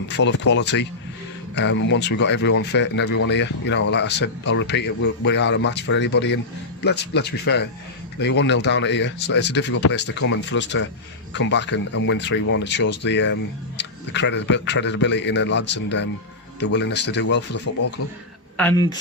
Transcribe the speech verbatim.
full of quality. Um, once we've got everyone fit and everyone here, you know, like I said, I'll repeat it, we, we are a match for anybody. And let's let's be fair, they're one nil down at here. So it's a difficult place to come, and for us to come back and, and win three one, it shows the um, the credibil credibility in the lads and um, the willingness to do well for the football club. And